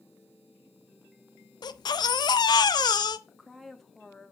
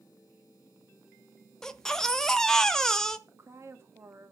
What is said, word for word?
A cry of horror